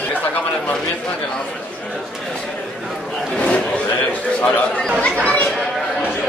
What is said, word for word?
Esta cámara es más vieja que la otra. Joder, ahora.